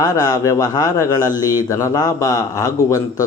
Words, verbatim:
ವ್ಯವಹಾರಗಳಲ್ಲಿ ಧನಲಾಭ ಆಗುವಂಥದ್ದು.